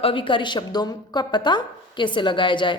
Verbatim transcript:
अविकारी शब्दों का पता कैसे लगाया जाए।